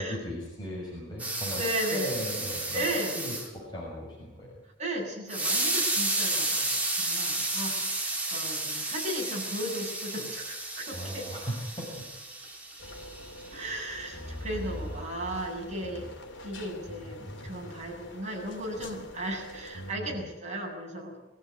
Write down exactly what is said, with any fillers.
애들도 있으신데 정말 네. 복장으로 오시는 거예요? 네, 진짜 완전 진짜라고 정말 아, 어, 사진이 좀 보여주고 싶어서 그렇게 그래서 아 이게 이게 이제 그런 바이브구나 이런 거를 좀 알, 알게 됐어요. 그래서